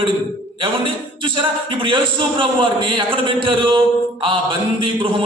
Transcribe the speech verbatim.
ఏమండి చూసారా? ఇప్పుడు యేసు ప్రభు వారిని ఎక్కడ పెట్టారు? ఆ బందీ గృహం